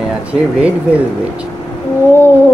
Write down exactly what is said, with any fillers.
আছে red velvet. ও